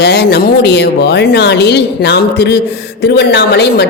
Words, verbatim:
நம்முடைய வாழ்நாளில் நாம் திரு திருவண்ணாமலை